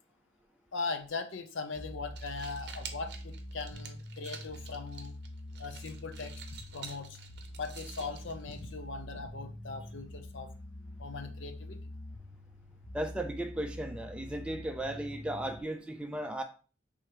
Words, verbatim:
Uh, exactly, it's amazing what can, what it can create you from a simple text promotes, but it also makes you wonder about the futures of human creativity. That's the bigger question, uh, isn't it? Well, it argues human